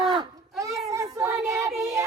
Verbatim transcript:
सोन्या